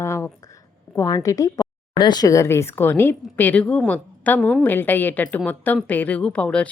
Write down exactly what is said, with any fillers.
quantity powder sugar వేసుకొని పెరుగు మొత్తము మెల్ట్ అయ్యేటట్టు మొత్తం పెరుగు పౌడర్